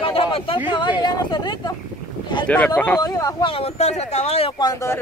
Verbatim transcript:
Cuando se montó el caballo ya no se rita. El palo iba Juan a montarse el caballo cuando